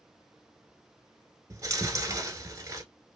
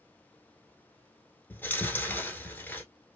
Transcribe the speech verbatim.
(no speech)